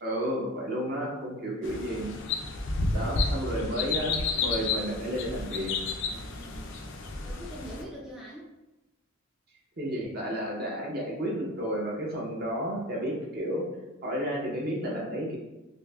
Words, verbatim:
Ừ, vậy luôn á, cũng kiểu kiểu gì đó, xong rồi mới á, mời mời bạn ấy lên làm việc. Rồi cuối cùng giải quyết được chưa anh? Thì hiện tại là đã giải quyết được rồi, và cái phần đó Trà biết kiểu hỏi ra thì mới biết là bạn ấy